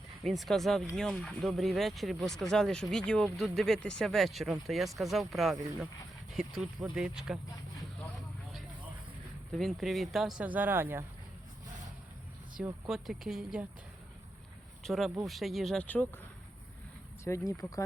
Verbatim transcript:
Він сказав днем добрий вечір, бо сказали, що відео будуть дивитися вечором, то я сказав правильно. І тут водичка. То він привітався зарані. Ці котики їдять. Вчора був ще їжачок, сьогодні поки